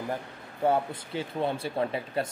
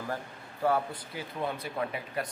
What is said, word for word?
number, तो आप उसके थ्रू हमसे कांटेक्ट कर